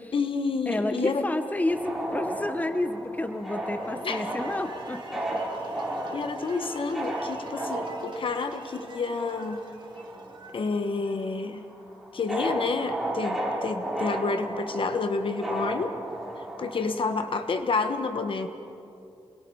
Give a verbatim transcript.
Ela E, e que era, faça isso com profissionalismo, porque eu não vou ter paciência, não. e era tão insano que, tipo assim, o cara queria, é, queria, né, ter, ter, ter a guarda compartilhada da bebê reborn, porque ele estava apegado na boneca.